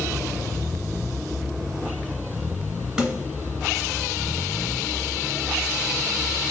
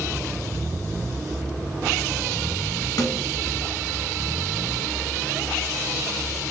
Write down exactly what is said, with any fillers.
(no speech)